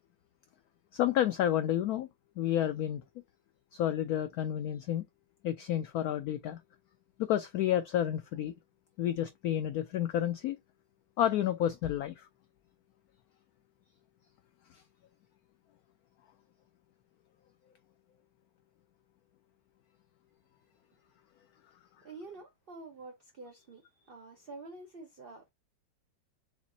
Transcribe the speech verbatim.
Sometimes I wonder, you know, we are being solid uh, convenience in exchange for our data because free apps aren't free. We just pay in a different currency or, you know, personal life. You know oh, what scares me? Uh, surveillance is uh,